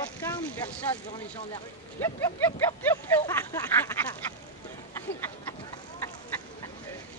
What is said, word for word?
Calme, Versailles devant les gendarmes.